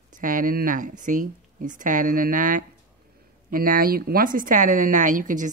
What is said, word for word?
Tied in a knot. See? It's tied in a knot. And now, you once it's tied in a knot, you can just